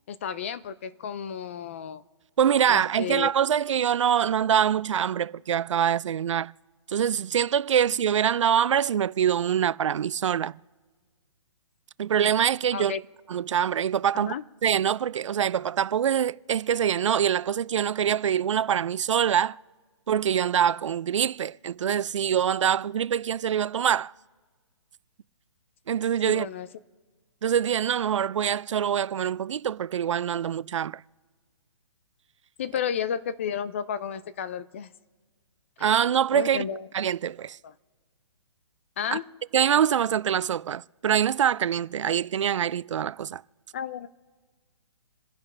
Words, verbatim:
Está bien porque es como, Pues ¿cómo mira, es que la te cosa es que yo no, no andaba mucha hambre porque yo acababa de desayunar. Entonces siento que si hubiera andado hambre, sí me pido una para mí sola. El problema es que yo no ok. tengo mucha hambre. Mi papá tampoco Ajá. se llenó porque, o sea, mi papá tampoco es, es que se llenó. Y la cosa es que yo no quería pedir una para mí sola porque yo andaba con gripe. Entonces, si yo andaba con gripe, ¿quién se la iba a tomar? Entonces yo Sí, dije, bueno, eso. entonces dije, no, mejor voy a, solo voy a comer un poquito porque igual no ando mucha hambre. Sí, pero ¿y eso que pidieron sopa con este calor que hace? Ah, no, pero es ¿Cómo que es ahí que no andaba? estaba caliente, pues. Ah, ¿Ah? es que a mí me gustan bastante las sopas, pero ahí no estaba caliente, ahí tenían aire y toda la cosa. Ah, bueno.